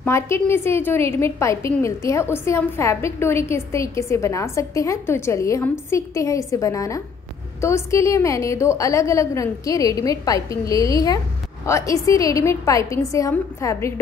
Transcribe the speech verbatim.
Market में से जो रेडीमेड पाइपिंग मिलती है उससे हम फैब्रिक डोरी किस तरीके से बना सकते हैं, तो चलिए हम सीखते हैं इसे बनाना। तो उसके लिए मैंने दो अलग अलग रंग के रेडीमेड पाइपिंग ले ली है और इसी रेडीमेड पाइपिंग से हम फैब्रिक